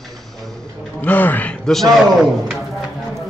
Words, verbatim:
All right, this no.